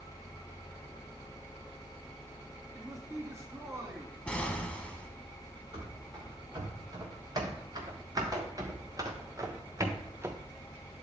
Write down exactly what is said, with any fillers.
It must be destroyed.